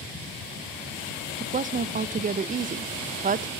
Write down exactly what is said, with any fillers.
It was not altogether easy, but